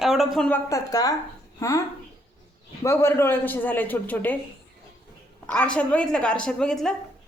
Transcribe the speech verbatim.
एवढा फोन बघतात का? हां बघ बरं डोळे कसे झाले छोटे छोटे. आरशात बघितलं का? आरशात बघितलं